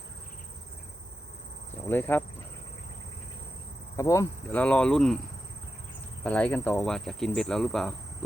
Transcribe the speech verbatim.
เดี๋ยวเลยครับครับผมเดี๋ยวเรารอรุ่นปลาไหลกันต่อว่าจะกินเบ็ดเราหรือเปล่า